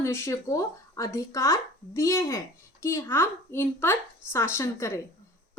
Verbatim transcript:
मनुष्य को अधिकार दिए हैं कि हम इन पर शासन करें।